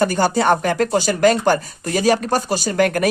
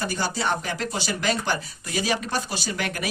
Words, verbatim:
उत्तर दिखाते हैं आपका यहाँ पे क्वेश्चन बैंक पर। तो यदि आपके पास क्वेश्चन बैंक नहीं